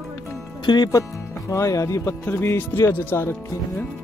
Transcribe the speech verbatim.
फिर ये पत हाँ यार ये पत्थर भी स्त्री चाह रखी है।